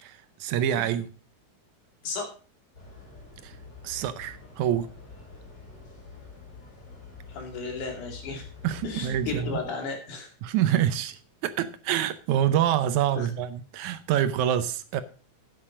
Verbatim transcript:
سريع، ايوه. صقر. الصقر هو. الحمد لله ماشي. ماشي يا جبت عم. بعد عناء. ماشي. موضوع صعب فعلا. طيب خلاص.